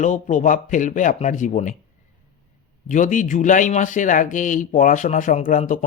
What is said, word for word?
ভালো প্রভাব ফেলবে আপনার জীবনে। যদি জুলাই মাসের আগে এই পড়াশোনা সংক্রান্ত